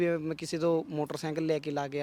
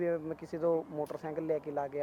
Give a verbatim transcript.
मैं किसी तो मोटरसाइकिल लेके ला गया।